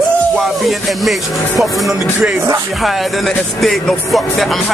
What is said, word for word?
Y B and M H, puffing on the grave, got me higher than the estate. No fuck that, I'm high.